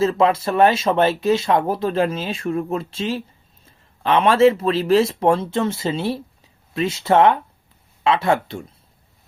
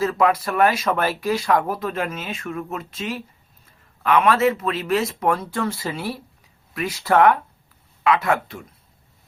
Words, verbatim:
পাঠশালায় সবাইকে স্বাগত জানিয়ে শুরু করছি আমাদের পরিবেশ পঞ্চম শ্রেণী পৃষ্ঠা আটাত্তর।